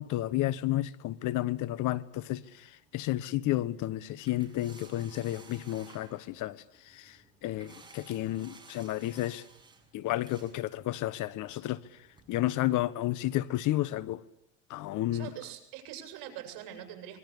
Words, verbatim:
todavía eso no es completamente normal. Entonces es el sitio donde se sienten que pueden ser ellos mismos, algo así, ¿sabes? Eh, que aquí en, o sea, en Madrid es igual que cualquier otra cosa. O sea, si nosotros, yo no salgo a un sitio exclusivo, salgo a un... Es que sos una persona, no tendrías